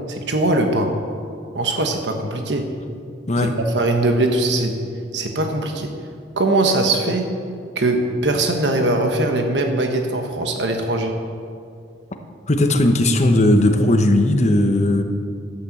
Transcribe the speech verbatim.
C'est que tu vois, le pain, en soi, c'est pas compliqué. Ouais. La farine de blé, tout ça, c'est c'est pas compliqué. Comment ça se fait que personne n'arrive à refaire les mêmes baguettes qu'en France, à l'étranger? Peut-être une question de, de produit, de,